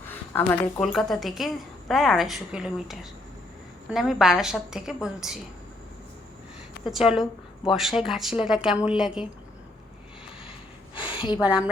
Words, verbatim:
আমাদের কলকাতা থেকে প্রায় আড়াইশো কিলোমিটার, মানে আমি বারাসাত থেকে বলছি। তো চলো বর্ষায় ঘাটশিলাটা কেমন লাগে। এইবার আমরা